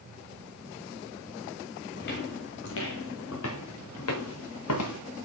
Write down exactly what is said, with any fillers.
(no speech)